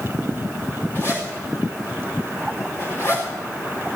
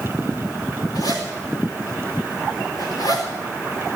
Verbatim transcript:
(no speech)